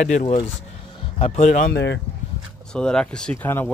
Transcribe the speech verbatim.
I did was I put it on there so that I could see kind of